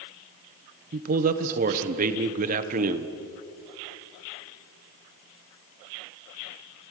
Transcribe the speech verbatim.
He pulled up his horse and bade me good afternoon.